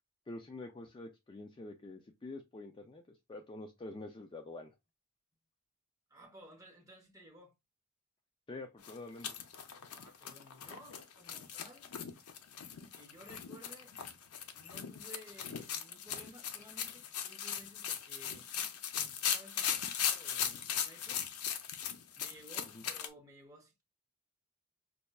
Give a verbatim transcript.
Pero sí me dejó esa experiencia de que si pides por internet, espérate unos tres meses de aduana. Ah, pues entonces, entonces sí te llegó. Sí, afortunadamente. Ah, pues bueno, yo, como tal, que yo recuerde, no tuve ningún problema, solamente tuve veces de que una vez que me llegó, pero me llegó así